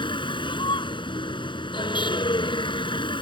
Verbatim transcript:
(no speech)